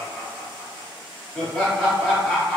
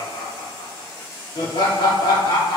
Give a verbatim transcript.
(no speech)